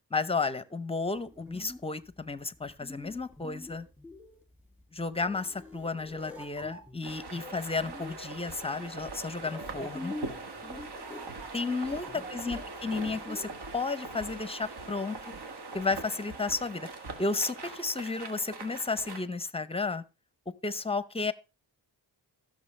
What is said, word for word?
Mas olha, o bolo, o biscoito também você pode fazer a mesma coisa, jogar massa crua na geladeira e ir fazendo por dia, sabe, jo só jogar no forno. Tem muita coisinha pequenininha que você pode fazer e deixar pronto, que vai facilitar a sua vida. Eu super te sugiro você começar a seguir no Instagram, o pessoal que é